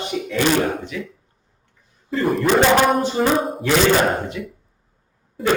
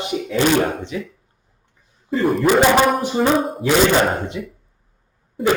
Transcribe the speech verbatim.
A야, 그지? 그리고 요 함수는 얘잖아, 그지? 근데